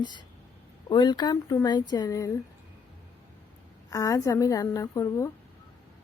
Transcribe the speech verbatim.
Welcome to my channel. আজ আমি রান্না করব